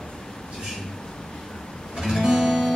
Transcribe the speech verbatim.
就是。